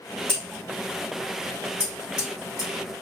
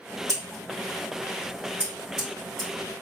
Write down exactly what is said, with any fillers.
(no speech)